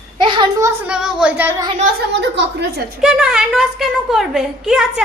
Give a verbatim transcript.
এই hand wash নামে বলছে, আর হ্যান্ড ওয়াশের মধ্যে ককরোচ আছে। কেন হ্যান্ড ওয়াশ কেন করবে? কি আছে